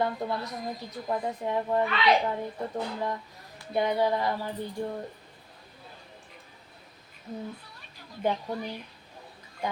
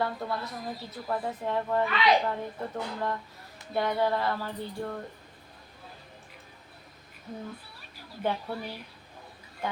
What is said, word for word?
তোমাদের সঙ্গে কিছু কথা শেয়ার করা যেতে পারে। তো তোমরা যারা যারা আমার ভিডিও দেখোনি